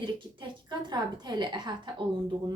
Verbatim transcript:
ki, təhqiqat rabitə ilə əhatə olunduğundan